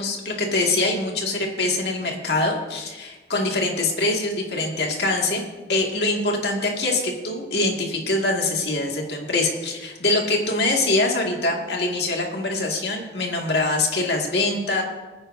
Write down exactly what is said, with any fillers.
Lo que te decía, hay muchos R Ps en el mercado con diferentes precios, diferente alcance. Eh, lo importante aquí es que tú identifiques las necesidades de tu empresa. De lo que tú me decías ahorita al inicio de la conversación, me nombrabas que las ventas,